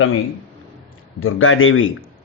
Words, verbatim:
Durgadevi